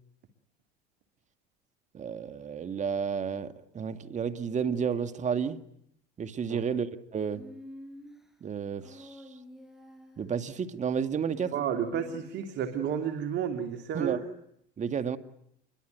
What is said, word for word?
Euh, la- Il y en a qui il y en a qui aiment dire l'Australie, mais je te dirais le, le, le, le Pacifique. Non, vas-y, dis-moi les quatre. Ah, le Pacifique, c'est la plus grande île du monde, mais il est sérieux? Non, les quatre, non.